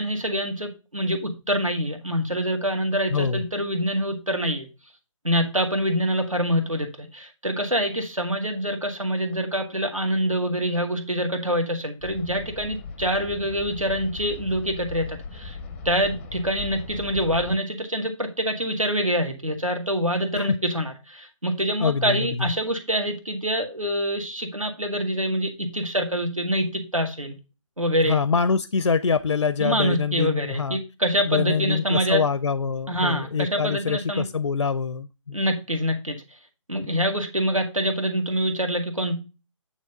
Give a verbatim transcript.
हे सगळ्यांचं म्हणजे उत्तर नाहीये. माणसाला जर का आनंद राहायचा हो. असेल, तर विज्ञान हे उत्तर नाहीये. आणि आता आपण विज्ञानाला फार महत्त्व देतोय. तर कसं आहे, की समाजात जर का समाजात जर का आपल्याला आनंद वगैरे ह्या गोष्टी जर का ठेवायच्या असेल, तर ज्या ठिकाणी चार वेगवेगळ्या विचारांचे लोक एकत्र येतात, त्या ठिकाणी नक्कीच म्हणजे वाद होण्याचे तर त्यांचे प्रत्येकाचे विचार वेगळे आहेत. याचा अर्थ वाद तर नक्कीच होणार. मग त्याच्यामुळं अगदी, काही अगदी. अशा गोष्टी आहेत, की त्या अ, शिकणं आपल्या गरजेचं आहे. म्हणजे इथिक्ससारखा विषय नैतिकता असेल वगैरे. हां, माणुसकीसाठी आपल्याला ज्या माणुसकी दैनंदिन वगैरे, हां, की कशा पद्धतीनं दैनंदिन कसं समाजात वागावं, हो, हां, कशा एका पद्धतीनं दुसऱ्याशी सम कसं बोलावं. नक्कीच, नक्कीच. मग ह्या गोष्टी मग आत्ता ज्या पद्धतीने तुम्ही विचारलं, की कोण